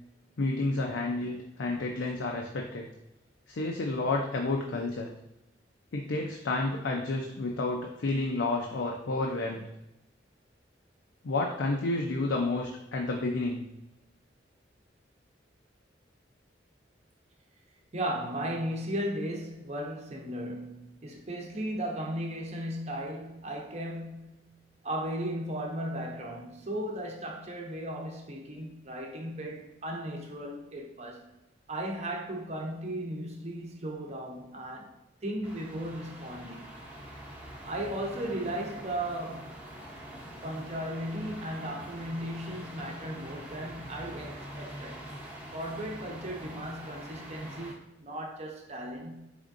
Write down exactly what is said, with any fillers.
meetings are handled, and deadlines are respected says a lot about culture. It takes time to adjust without feeling lost or overwhelmed. What confused you the most at the beginning? Yeah, my initial days were similar, especially the communication style. I came a very informal background, so the structured way of speaking, writing felt unnatural at first. I had to continuously slow down and think before responding. I also realized the punctuality and documentations matter more than I expected. Corporate culture demands consistency, not just talent.